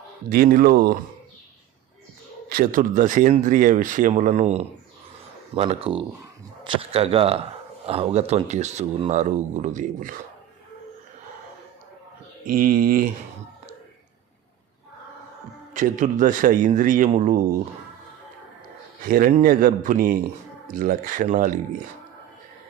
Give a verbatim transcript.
దీనిలో చతుర్దశేంద్రియ విషయములను మనకు చక్కగా అవగతం చేస్తూ ఉన్నారు గురుదేవులు. ఈ చతుర్దశ ఇంద్రియములు హిరణ్య గర్భుని లక్షణాలు ఇవి.